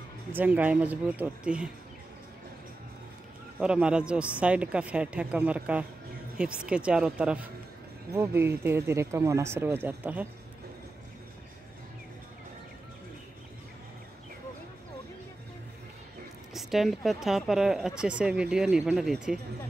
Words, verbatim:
जंघाएं मजबूत होती हैं। और हमारा जो साइड का फैट है कमर का, हिप्स के चारों तरफ, वो भी धीरे धीरे कम होना शुरू हो जाता है। स्टैंड पर था पर अच्छे से वीडियो नहीं बन रही थी।